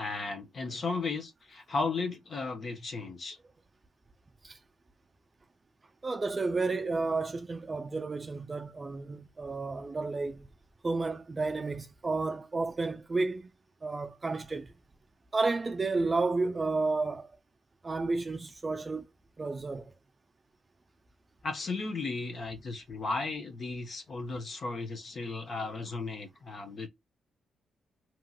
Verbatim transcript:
and in some ways, how little uh, we've changed. Oh, that's a very uh, assistant observation that on uh, underlying human dynamics are often quick, uh, constant. Aren't they love uh, ambitions, social pressure? Absolutely, uh, it is why these older stories still uh, resonate uh, with